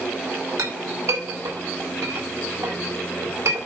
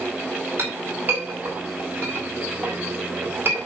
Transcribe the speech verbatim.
(no speech)